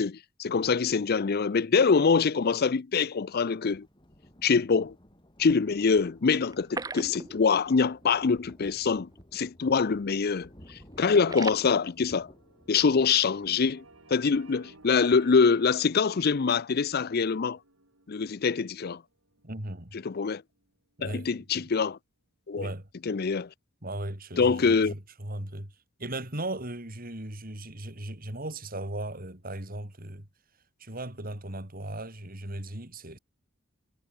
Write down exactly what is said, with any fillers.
c'est comme ça qu'il s'est induit en erreur. Mais dès le moment où j'ai commencé à lui faire comprendre que tu es bon, tu es le meilleur, mets dans ta tête que c'est toi, il n'y a pas une autre personne, c'est toi le meilleur. Quand il a commencé à appliquer ça, les choses ont changé. C'est-à-dire, le, la, le, le, la séquence où j'ai martelé ça réellement, le résultat était différent. Mm-hmm. Je te promets. Ouais. Il était différent. Ouais. C'était meilleur. Ouais, ouais, je, Donc, je, euh, je, je vois un peu. Et maintenant, euh, je, je, je, je, j'aimerais aussi savoir, euh, par exemple, euh, tu vois un peu dans ton entourage, je me dis, c'est